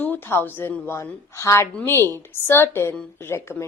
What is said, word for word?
two thousand one had made certain recommendations.